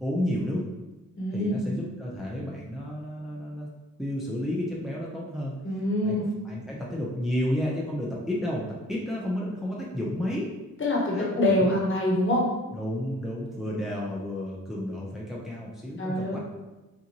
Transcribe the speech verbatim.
uống nhiều nước thì nó sẽ giúp Ừm. cơ thể bạn nó nó nó nó nó tiêu xử lý cái chất béo đó tốt hơn. Bạn Ừm. bạn phải tập thể dục nhiều nha, chứ không được tập ít đâu, tập ít á không có không có tác dụng mấy. Tức là phải Đấy, tập đều hàng ngày, đúng không? đúng, đúng, vừa đều mà vừa cường độ phải cao cao một xíu, không cần Trời ơi! quắt.